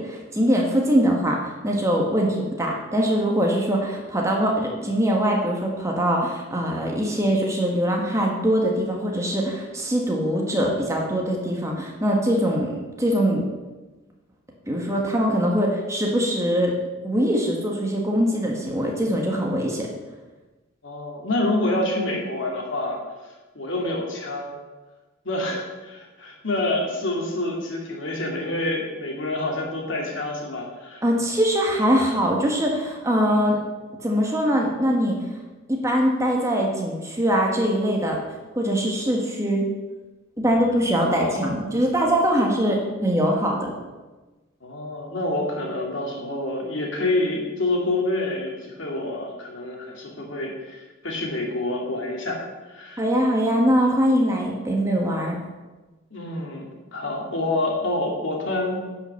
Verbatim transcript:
景点附近的话，那就问题不大。但是如果是说跑到外景点外，比如说跑到呃一些就是流浪汉多的地方，或者是吸毒者比较多的地方，那这种这种，比如说他们可能会时不时无意识做出一些攻击的行为，这种就很危险。哦，那如果要去美国玩的话，我又没有枪，那那是不是其实挺危险的？因为美国人好像都带枪，是吧？呃，其实还好，就是呃，怎么说呢？那你一般待在景区啊这一类的，或者是市区，一般都不需要带枪，就是大家都还是很友好的。哦，那我可能到时候也可以做做攻略，有机会我可能还是会会会去美国玩一下。好呀，好呀，那欢迎来北美玩儿。嗯，好，我哦，我突然